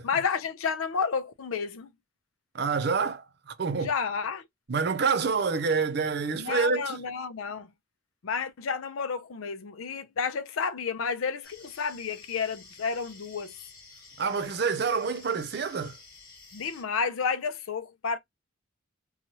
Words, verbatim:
Mas a gente já namorou com o mesmo. Ah, já? Como? Já. Mas não casou? Isso foi não, antes? Não, não, não. Mas já namorou com o mesmo. E a gente sabia, mas eles que não sabiam que era, eram duas. Ah, mas vocês eram muito parecidas? Demais, eu ainda sou.